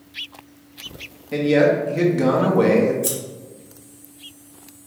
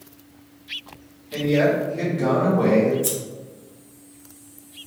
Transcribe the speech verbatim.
And yet he had gone away